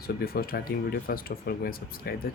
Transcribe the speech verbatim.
So before starting video, first of all go and subscribe the